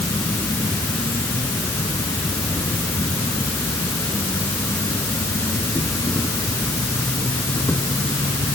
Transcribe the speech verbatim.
(no speech)